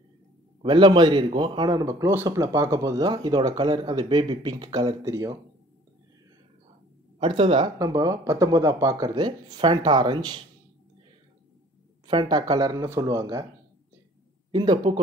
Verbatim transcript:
வெள்ளை மாதிரி இருக்கும். ஆனால் நம்ம க்ளோஸ்அப்பில் பார்க்கும்போது தான் இதோட கலர் அந்த பேபி பிங்க் கலர் தெரியும். அடுத்ததாக நம்ம பத்தொம்போதாக பார்க்குறது ஃபேண்டா ஆரஞ்ச், ஃபேண்டா கலர்னு சொல்லுவாங்க. இந்த பூக்கள்